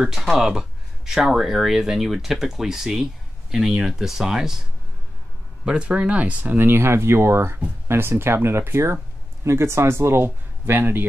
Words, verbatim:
tub shower area than you would typically see in a unit this size, but it's very nice. And then you have your medicine cabinet up here and a good sized little vanity area.